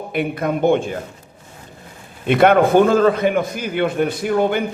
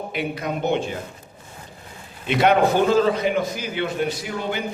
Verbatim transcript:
en Camboya. Y claro, fue uno de los genocidios del siglo veinte